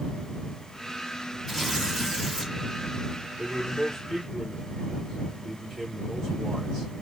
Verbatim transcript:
They were most equal, they became the most wise.